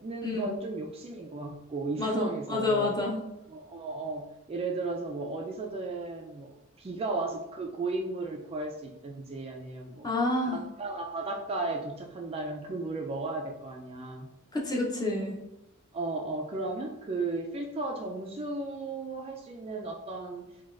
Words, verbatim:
는 건 좀 음. 욕심인 것 같고 이 맞아, 상황에서 맞아, 맞아. 어, 어, 어, 예를 들어서 뭐 어디서든 뭐 비가 와서 그 고인물을 구할 수 있든지 아니면 뭐 아, 강가나 바닷가에 도착한다면 그 물을 먹어야 될 거 아니야. 그치, 그치. 어, 어, 그러면 그 필터 정수할 수 있는 어떤